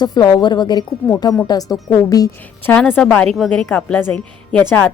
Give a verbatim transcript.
Flower वगैरे खूप मोठा मोठा असतो, कोबी छान असा बारीक वगैरे कापला जाईल. याच्या आत